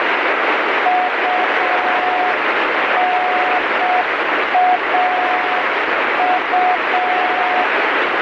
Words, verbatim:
(no speech)